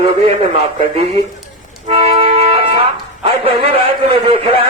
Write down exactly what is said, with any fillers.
हमें माफ कर दीजिए। अच्छा आज पहली बार तो मैं देख रहा